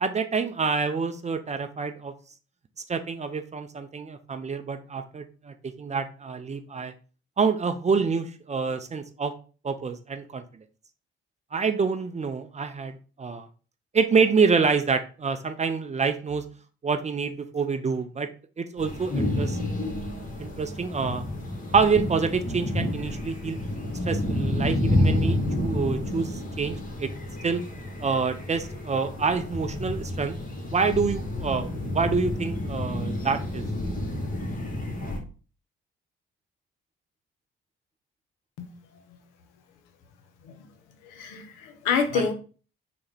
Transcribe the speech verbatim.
At that time, I was uh, terrified of s- stepping away from something uh, familiar, but after uh, taking that uh, leap, I found a whole new sh- uh, sense of purpose and confidence. I don't know. I had. Uh, it made me realize that uh, sometimes life knows what we need before we do, but it's also interest, interesting uh, how even positive change can initially feel stressful. Like even when we choo- uh, choose change, it still uh, tests uh, our emotional strength. Why do you? Uh, why do you think uh, that is? I Why? think